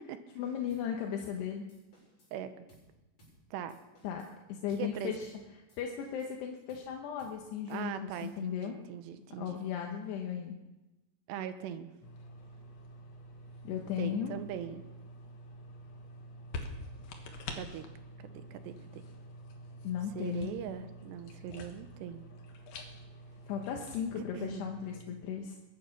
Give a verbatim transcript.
Tinha uma menina na cabeça dele. É, tá. Tá, isso aí tem que fechar. três por três você tem que fechar nove, assim, juntos, ah, tá, entendi, entendeu? Entendi, entendi. Ó, o viado veio aí. Ah, eu tenho. Eu tenho. Tenho também. Cadê? Cadê? Cadê? Cadê? Não sereia? Tem. Não, sereia não tem. Falta cinco pra eu fechar um três por três.